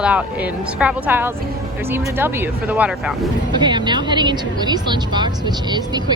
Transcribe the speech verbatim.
out in Scrabble tiles. There's even a W for the water fountain. Okay, I'm now heading into Woody's Lunchbox, which is the quick